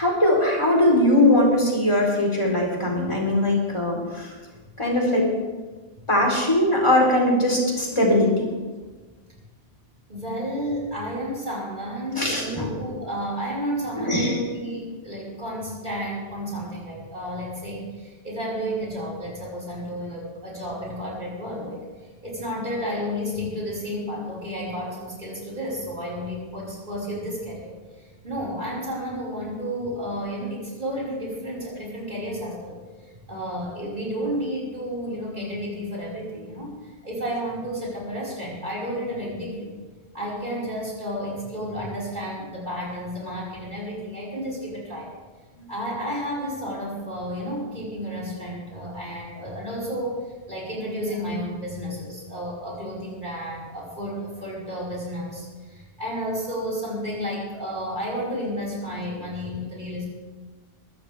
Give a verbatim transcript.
How do how do you want to see your future life coming? I mean, like uh, kind of like passion or kind of just stability? Well, I am someone who uh, I am not someone who would be like constant on something like uh, let's say if I'm doing a job, let's suppose I'm doing a, a job in corporate world, like it's not that I'll only stick to the same path. Okay, I got some skills to this, so I only purs- pursue this career. No, I'm someone who want to uh, you know explore into different different careers as well. Uh, we don't need to you know get a degree for everything. You know, if I want to set up a restaurant, I don't need a re- degree. I can just uh, explore, understand the patterns, the market, and everything. I can just give a try. I, I have this sort of uh, you know keeping a restaurant uh, and uh, and also like introducing my own businesses, uh, a clothing brand, a food food uh, business, and also something like uh, I want to invest my money into the real estate.